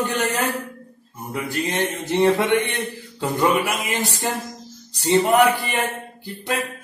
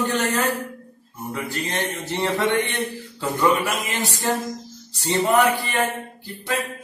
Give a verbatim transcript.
Kemudian jingga jingga pada ini kontrol nangis kan si markia kita